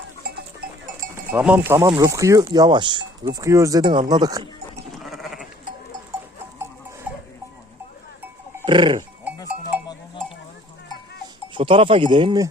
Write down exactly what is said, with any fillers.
Tamam tamam Rıfkı'yı yavaş. Rıfkı'yı özledin anladık. Şu tarafa gideyim mi?